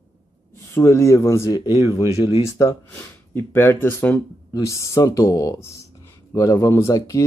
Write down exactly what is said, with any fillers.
Sueli Evangelista e Peterson dos Santos. Agora vamos aqui